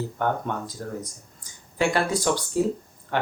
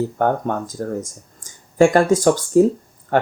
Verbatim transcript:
ভাগ মান যেটা রয়েছে। ফ্যাকাল্টি সফট স্কিল আর